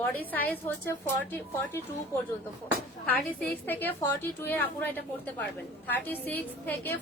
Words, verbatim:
Body size হচ্ছে forty forty two পর্যন্ত, thirty six থেকে ফর্টি টু এর আপুরা এটা পড়তে পারবেন। থার্টি সিক্স থেকে